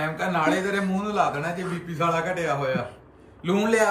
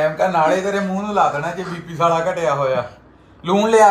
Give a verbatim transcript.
M ਕਾ ਨਾਲੇ ਤੇਰੇ ਮੂੰਹ ਨੂੰ ਲਾ ਦੇਣਾ ਕਿ ਬੀਪੀ ਸਾਲਾ ਘਟਿਆ ਹੋਇਆ। ਲੂਣ ਲਿਆ